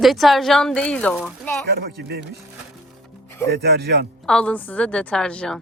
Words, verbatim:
Deterjan değil o. Ne? Ver bakayım neymiş? Deterjan. Alın size deterjan.